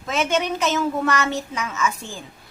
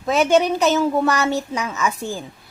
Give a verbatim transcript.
Pwede rin kayong gumamit ng asin.